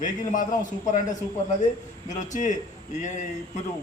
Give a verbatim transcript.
Vehicle మాత్రం super అంటే super ఉన్నది. మీరు వచ్చి ఇప్పుడు